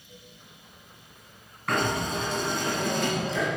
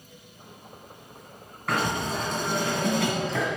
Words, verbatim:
(no speech)